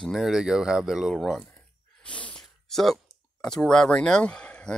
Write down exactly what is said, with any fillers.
And there they go, have their little run. So that's where we're at right now.